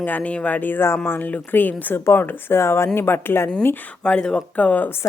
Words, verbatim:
కానీ వాడి సామాన్లు, క్రీమ్స్, పౌడర్స్ అవన్నీ బట్టలు అన్నీ వాడిది ఒక్క